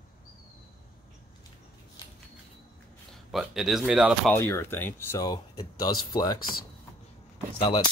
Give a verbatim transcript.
But it is made out of polyurethane, so it does flex. It's not like